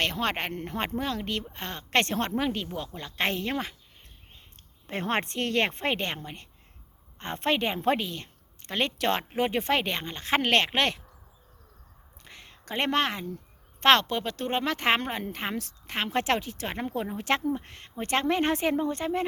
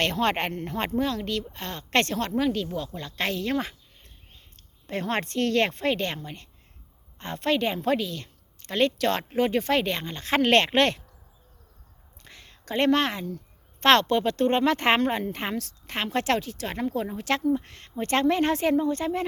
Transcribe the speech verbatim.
ไปฮอดอันฮอดเมืองดีเอ่อใกล้สิฮอดเมืองดีบวกพุ่นล่ะไกลยังวะไปฮอดสี่แยกไฟแดงมานี่อ่าไฟแดงพอดีก็เลยจอดรถอยู่ไฟแดงนั่นล่ะคันแรกเลยก็เลยมาอันเฝ้าเปิดประตูรถมาถามอันถามถามเขาเจ้าที่จอดน้ำกลนหัวจักหัวจักแม่นเฮาเซ็นบ่หัวจักแม่น